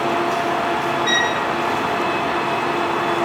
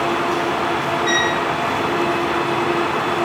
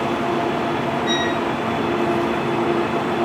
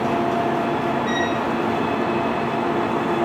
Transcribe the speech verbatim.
(no speech)